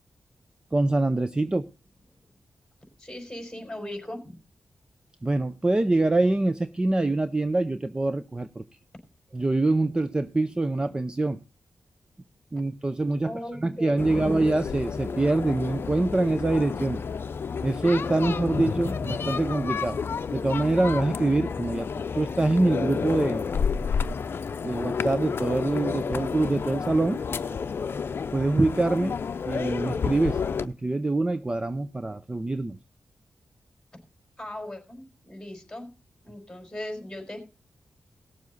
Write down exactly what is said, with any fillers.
con San Andresito. Sí, sí, sí, me ubico. Bueno, puedes llegar ahí en esa esquina, hay una tienda y yo te puedo recoger porque yo vivo en un tercer piso en una pensión. Entonces muchas personas Ok. que han llegado allá se, se pierden, no encuentran esa dirección. Eso está, mejor dicho, bastante complicado. De todas maneras me vas a escribir, como ya tú estás en el grupo de, de WhatsApp de todo el, de todo el club, de todo el salón, puedes ubicarme, eh, me escribes, me escribes de una y cuadramos para reunirnos. Ah, bueno, listo. Entonces yo te